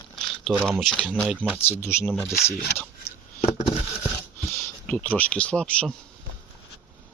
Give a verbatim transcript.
то рамочки, навіть матці дуже нема де сіяти. Тут трошки слабше.